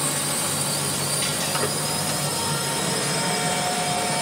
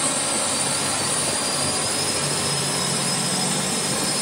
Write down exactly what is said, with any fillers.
(no speech)